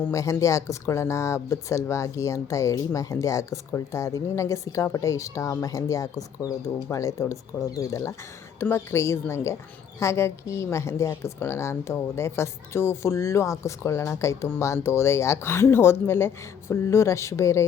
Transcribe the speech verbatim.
ಮೆಹಂದಿ ಹಾಕಿಸ್ಕೊಳ್ಳೋಣ ಹಬ್ಬದ ಸಲುವಾಗಿ ಅಂತ ಹೇಳಿ ಮೆಹಂದಿ ಹಾಕಿಸ್ಕೊಳ್ತಾ ಇದ್ದೀನಿ. ನನಗೆ ಸಿಕ್ಕಾಪಟ್ಟೆ ಇಷ್ಟ ಮೆಹಂದಿ ಹಾಕಿಸ್ಕೊಳ್ಳೋದು, ಬಳೆ ತೊಡಿಸ್ಕೊಳ್ಳೋದು, ಇದೆಲ್ಲ ತುಂಬ ಕ್ರೇಜ್ ನನಗೆ. ಹಾಗಾಗಿ ಮೆಹಂದಿ ಹಾಕಿಸ್ಕೊಳ್ಳೋಣ ಅಂತ ಹೋದೆ. ಫಸ್ಟು ಫುಲ್ಲು ಹಾಕಿಸ್ಕೊಳ್ಳೋಣ ಕೈ ತುಂಬ ಅಂತ ಹೋದೆ. ಯಾಕೆ ಅಲ್ಲಿ ಹೋದ್ಮೇಲೆ ಫುಲ್ಲು ರಶ್ ಬೇರೆ